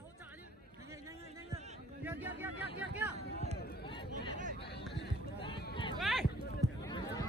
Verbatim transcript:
Nhanh nhanh nhanh nhanh. Kia kia kia kia kia kia.